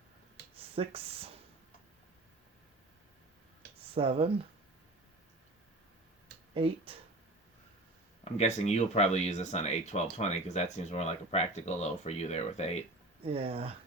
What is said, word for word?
six, seven, eight. I'm guessing you'll probably use this on eight, twelve, twenty because that seems more like a practical low for you there with eight. Yeah,